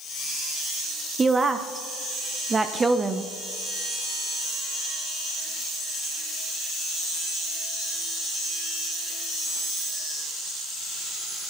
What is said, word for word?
He laughed. That killed him.